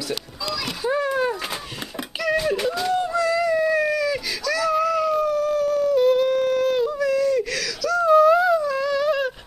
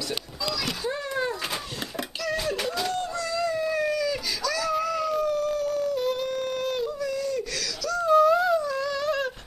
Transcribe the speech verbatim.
Sit. Get away!